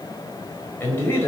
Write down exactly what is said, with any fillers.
Indeed,